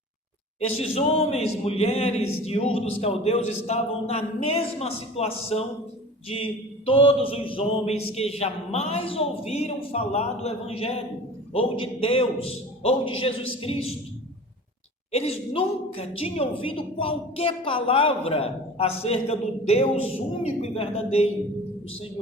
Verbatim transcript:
Estes homens, mulheres de Ur dos Caldeus estavam na mesma situação de todos os homens que jamais ouviram falar do Evangelho, ou de Deus, ou de Jesus Cristo. Eles nunca tinham ouvido qualquer palavra acerca do Deus único e verdadeiro, o Senhor.